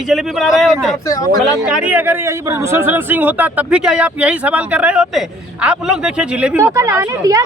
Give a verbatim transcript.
जलेबी बना रहे होते, बलात्कारी अगर यही भूषण शरण सिंह होता तब भी क्या आप यही सवाल कर रहे होते? आप लोग देखिए जलेबी